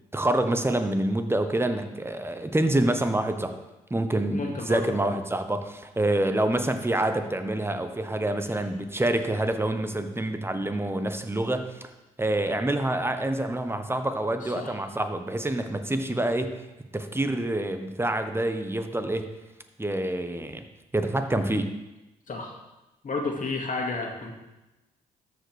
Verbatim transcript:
تخرج مثلا من المده او كده، انك آه، تنزل مثلا مع واحد صاحبك، ممكن تذاكر مع منطقي. واحد صاحبك. آه، لو مثلا في عاده بتعملها او في حاجه مثلا بتشارك الهدف، لو انت مثلا اتنين بتعلموا نفس اللغه، آه، اعملها، انزل اعملها مع صاحبك او ادي وقتها مع صح. صاحبك، بحيث انك ما تسيبش بقى ايه التفكير بتاعك ده يفضل ايه ي- يتحكم فيه. صح. برضو في حاجة كنت